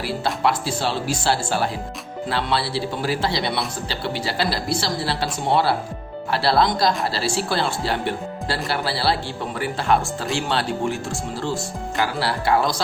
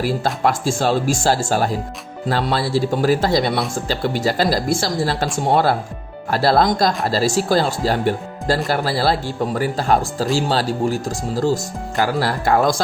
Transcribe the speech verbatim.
Pemerintah pasti selalu bisa disalahin. Namanya jadi pemerintah ya memang setiap kebijakan nggak bisa menyenangkan semua orang. Ada langkah, ada risiko yang harus diambil. Dan karenanya lagi pemerintah harus terima dibully terus-menerus. Karena kalau